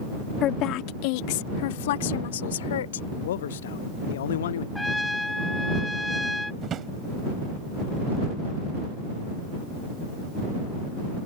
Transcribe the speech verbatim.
Her back aches. Her flexor muscles hurt. Wolverstone, the only one who...